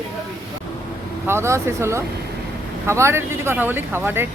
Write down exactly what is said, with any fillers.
খাওয়া দাওয়া শেষ হলো। খাবারের যদি কথা বলি, খাবারের